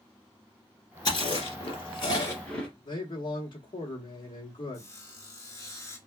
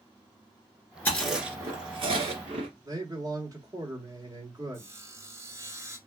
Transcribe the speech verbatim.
They belong to Quartermain and good.